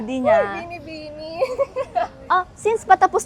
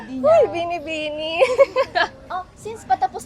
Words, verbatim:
Hindi niya. Uy, Bini-Bini. Ah, since patapos